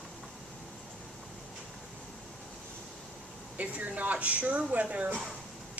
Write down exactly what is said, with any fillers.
If you're not sure whether